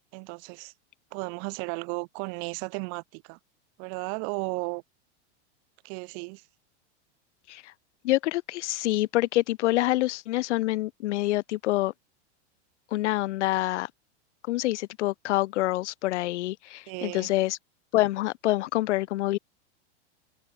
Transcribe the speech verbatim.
Entonces, podemos hacer algo con esa temática, ¿verdad? ¿O qué decís? Yo creo que sí, porque tipo las alucinas son men- medio tipo una onda, ¿cómo se dice? Tipo cowgirls por ahí. Eh, Entonces podemos, podemos comprar como